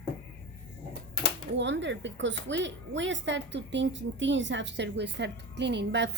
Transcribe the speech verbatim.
wonder, because we we start to thinking things after we start cleaning, but